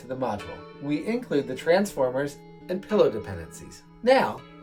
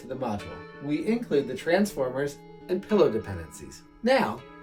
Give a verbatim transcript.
to the module. We include the transformers and pillow dependencies. Now,